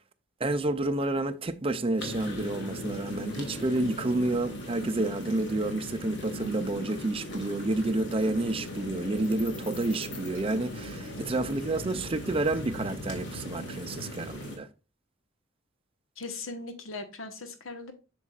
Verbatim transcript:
En zor durumlara rağmen tek başına yaşayan biri olmasına rağmen hiç böyle yıkılmıyor, herkese yardım ediyor, mister Pink Butter'la Bojack'i iş buluyor, yeri geliyor Diane'e iş buluyor, yeri geliyor Todd'a iş buluyor. Yani etrafındakiler aslında sürekli veren bir karakter yapısı var Prenses Carol'da. Kesinlikle Prenses Carol'ı